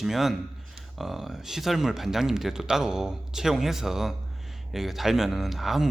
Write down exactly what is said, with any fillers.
면 어, 시설물 반장님들도 따로 채용해서 여기 달면은 아무